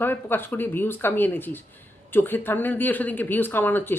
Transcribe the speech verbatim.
তবে প্রকাশ করিয়ে ভিউজ কামিয়ে এনেছিস। চোখের থাম্বনেল দিয়ে সেদিনকে ভিউজ কামানোর চেষ্টা